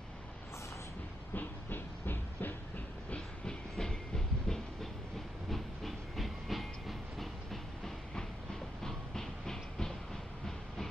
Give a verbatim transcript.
(no speech)